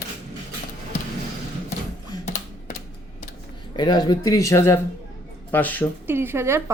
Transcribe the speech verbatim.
এটা আসবে তিরিশ হাজার পাঁচশো। তিরিশ হাজার